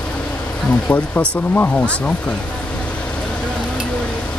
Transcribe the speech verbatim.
Não pode passar no marrom, senão cai.